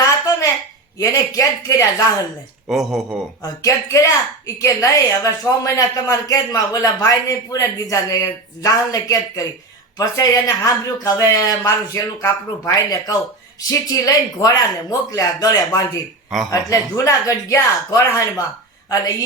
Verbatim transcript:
હતો ને એને કેદ કર્યા જાહરને. ઓહો હો. કેદ કર્યા ઈ કે નહીં હવે સો મહિના તમારે કેદમાં. ઓલા ભાઈ ને પૂરા દીધા ને જાહરને કેદ કરી. પછી એને સાંભળ્યું કે હવે મારું છેલ્લું કાપડું ભાઈને કહું. ચીઠી લઈને ઘોડાને મોકલ્યા ગળે બાંધી. એટલે જુનાગઢ ગયા ઘોડાહાણમાં અને